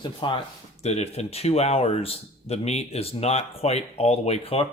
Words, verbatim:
The pot that if in two hours the meat is not quite all the way cooked,